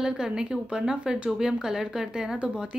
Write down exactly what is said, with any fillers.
colour करने के ऊपर ना फिर जो भी हम कलर करते हैं ना तो बहुत ही